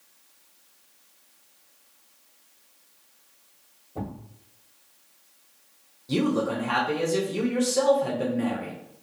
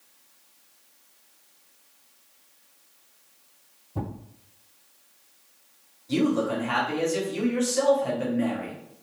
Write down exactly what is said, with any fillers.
You look unhappy, as if you yourself had been married.